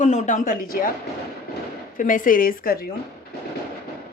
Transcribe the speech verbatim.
तो note down कर लीजिए आप, फिर मैं इसे इरेज कर रही हूँ।